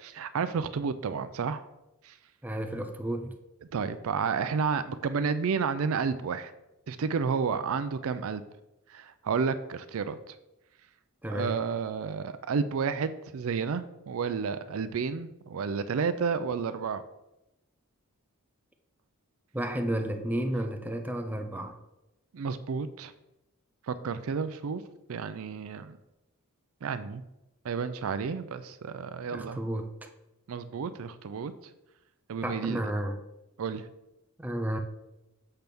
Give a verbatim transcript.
عارف الاخطبوط طبعا، صح؟ عارف الأخطبوط. طيب ع- احنا كبني ادمين عندنا قلب واحد، تفتكر هو عنده كام قلب؟ هقول لك اختيارات. تمام. أه... قلب واحد زينا، ولا قلبين، ولا ثلاثة، ولا أربعة؟ واحد ولا اتنين ولا تلاتة ولا أربعة؟ مظبوط. فكر كده وشوف يعني، يعني ما يبانش عليه بس آه، يلا. أخطبوط. مظبوط، الاخطبوط. طب لا، بيدي. أنا قولي. أنا